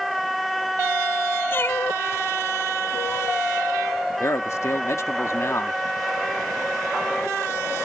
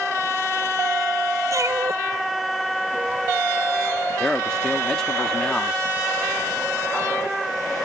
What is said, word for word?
Barrett with the steal, vegetables now.